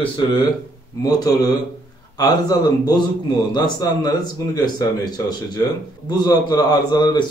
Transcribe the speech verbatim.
Kompresörü, motoru, arızalı bozuk mu nasıl anlarız bunu göstermeye çalışacağım. Buzdolapları arızalarıyla